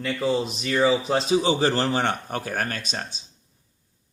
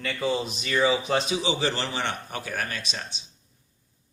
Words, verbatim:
nickel zero plus two. Oh, good, one went up. Okay, that makes sense.